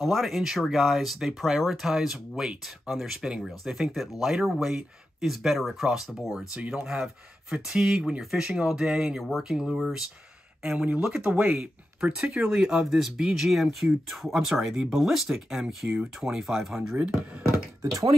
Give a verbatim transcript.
a lot of inshore guys, they prioritize weight on their spinning reels. They think that lighter weight is better across the board. So you don't have fatigue when you're fishing all day and you're working lures. And when you look at the weight, particularly of this B G M Q, I'm sorry, the Ballistic M Q twenty-five hundred, the twenty